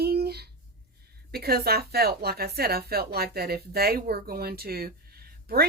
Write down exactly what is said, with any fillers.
because I felt, like I said, I felt like that if they were going to bring